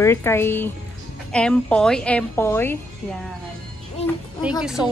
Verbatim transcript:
Kay Empoy, Empoy. Yan. Thank you so